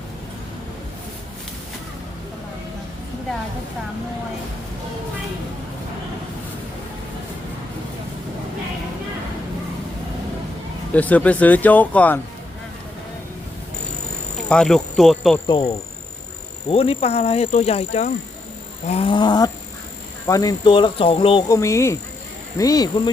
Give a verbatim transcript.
ธิดาจะสามหน่วยเดี๋ยวซื้อไปซื้อโจ๊กก่อนปลาดุกตัวโตๆโอ้นี่ปลาอะไรตัวใหญ่จังปลาปลานิลตัวละสองโลก็มีนี่คุณ